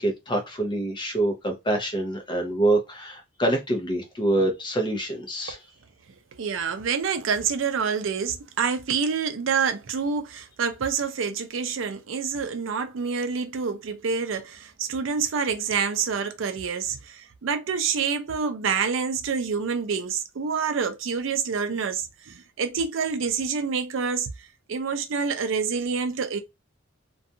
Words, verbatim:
communicate thoughtfully, show compassion, and work collectively toward solutions. Yeah, when I consider all this, I feel the true purpose of education is not merely to prepare students for exams or careers, but to shape balanced human beings who are curious learners, ethical decision makers, emotional resilient